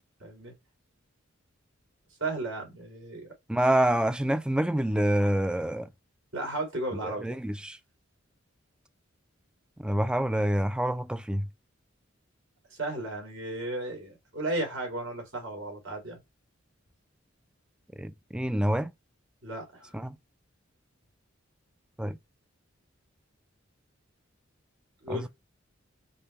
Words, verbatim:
فاهمني؟ سهلة يعني. ما عشان هي في دماغي بال لا حاول تجاوب بال- بالعربي. بالانجلش. انا بحاول احاول افكر فيها. سهلة يعني. قول أي حاجة وأنا أقول لك صح ولا غلط عادي يعني. ايه النواة لا. اسمها؟ طيب. جزء.